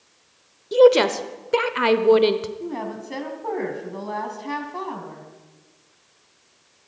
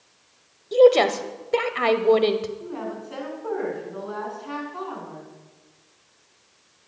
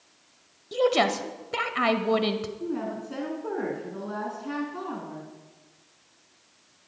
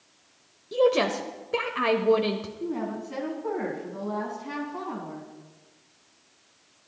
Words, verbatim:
You just bet I wouldn't. You haven't said a word for the last half hour.